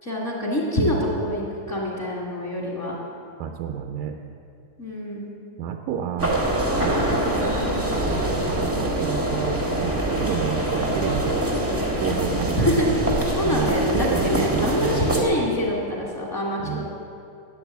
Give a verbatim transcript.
じゃあなんかニッチなところ行くかみたいなのよりは。あ、そうだね。うん。あとは、そうなんだよ。だってね、あんまり少ない店だったらさ、あ、街